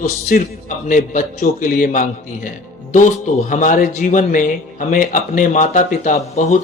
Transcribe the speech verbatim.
तो सिर्फ अपने बच्चों के लिए मांगती है। दोस्तों, हमारे जीवन में हमें अपने माता पिता बहुत